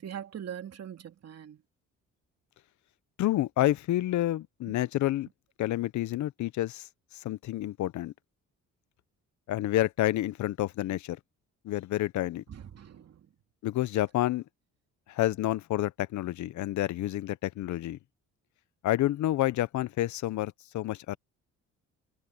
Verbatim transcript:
We have to learn from Japan. True, I feel uh, natural calamities, you know, teach us something important, and we are tiny in front of the nature. We are very tiny because Japan has known for the technology, and they are using the technology. I don't know why Japan faced so much, so much, earth,